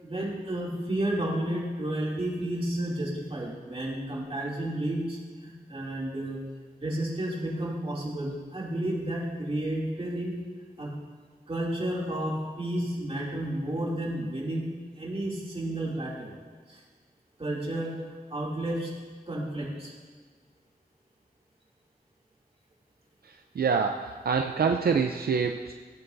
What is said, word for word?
When uh, fear dominates, cruelty feels uh, justified. When comparison leads and uh, resistance become possible, I believe that creating a culture of peace matter more than winning any single battle. Culture outlives conflicts. Yeah, and culture is shaped